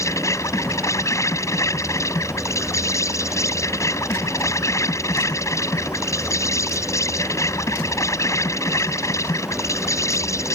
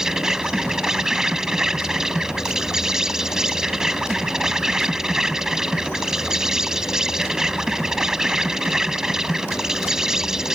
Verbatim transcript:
(no speech)